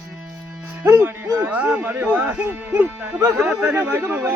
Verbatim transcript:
મારી વાત